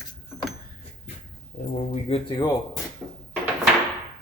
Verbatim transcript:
and we'll be good to go.